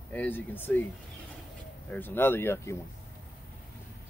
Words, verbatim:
As you can see, there's another yucky one.